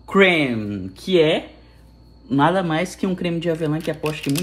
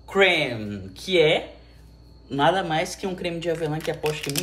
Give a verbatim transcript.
Creme, que é nada mais que um creme de avelã que aposto que